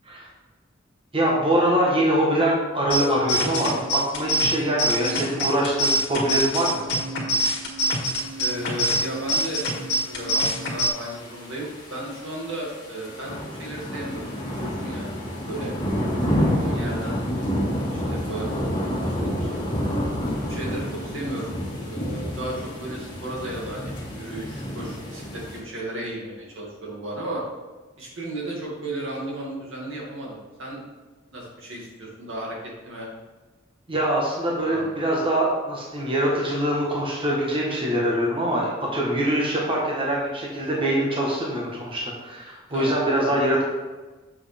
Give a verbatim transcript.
Ya bu aralar yeni hobiler arıyor, arıyorum ama aklıma hiçbir şey gelmiyor ya. Senin uğraştığın hobilerin var mı? Ee, ya ben de e, aslında aynı durumdayım. Ben şu anda e, ben bu şeyleri sevmiyorum. Yani böyle bir yerden işte böyle bu şeyleri çok sevmiyorum. Daha çok böyle spora dayalı hani yürüyüş, koşu, bisiklet gibi şeylere eğilmeye çalışıyorum bu ara ama hiçbirinde de çok böyle randıman düzenli yapamadım. Sen nasıl bir şey istiyorsun? Daha hareketli mi? Ya aslında böyle biraz daha nasıl diyeyim yaratıcılığımı konuşturabileceğim şeyler arıyorum ama atıyorum yürüyüş yaparken herhangi bir şekilde beynimi çalıştırmıyorum sonuçta. O yüzden Tabii. biraz daha yaratıcı